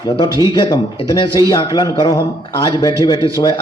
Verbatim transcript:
जो तो ठीक है, तुम इतने से ही आकलन करो। हम आज बैठे बैठे सुबह